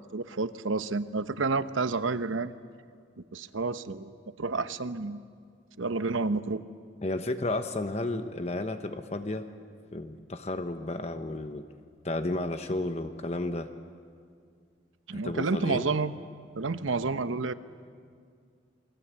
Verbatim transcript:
تروح، فقلت خلاص يعني. على فكرة أنا كنت عايز أغير يعني، بس خلاص لو مطروح أحسن يلا بينا على مطروح. هي الفكرة أصلا هل العيلة هتبقى فاضية في التخرج بقى والتقديم على شغل والكلام ده؟ هتبقوا كلمت فاضيين؟ معظمهم كلمت معظمهم قالوا لي